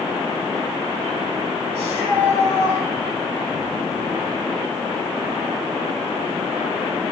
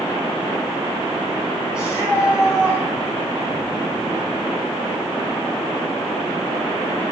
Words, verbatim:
(no speech)